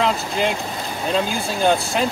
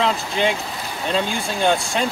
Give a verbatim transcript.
ounce jig, and I'm using a sense